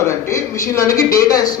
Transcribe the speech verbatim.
అంటే machine learning data ఇస్తుంది.